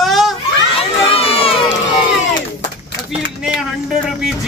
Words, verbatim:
रफीक ने hundred rupees